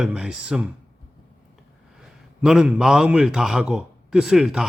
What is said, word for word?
말씀. 너는 마음을 다하고 뜻을 다하고